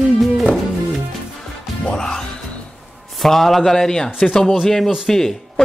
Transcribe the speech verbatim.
Bora! Fala, galerinha! Vocês estão bonzinhos aí, meus fi?